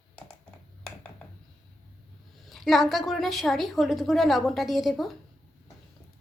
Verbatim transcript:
লঙ্কা গুঁড়ো না সরি হলুদ গুঁড়ো লবণটা দিয়ে দেবো।